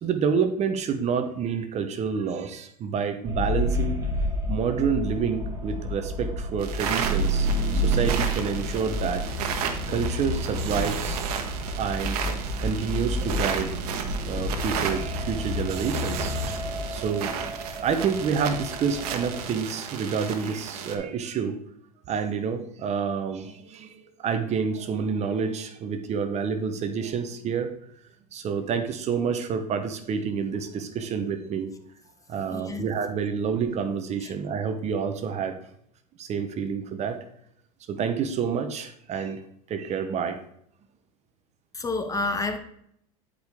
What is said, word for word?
So the development should not mean cultural loss. By balancing modern living with respect for traditions, society can ensure that culture survives and continues to guide uh, future future generations. So I think we have discussed enough things regarding this uh, issue, and you know, um, I gained so many knowledge with your valuable suggestions here. So thank you so much for participating in this discussion with me. Uh, we had very lovely conversation. I hope you also had same feeling for that. So thank you so much and take care. Bye. So uh, I